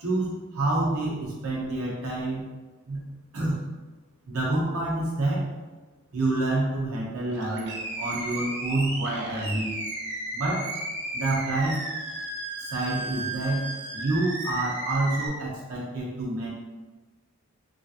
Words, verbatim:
choose how they spend their time. The good part is that you learn to handle life on your own quite early. But the flip side is that you are also expected to manage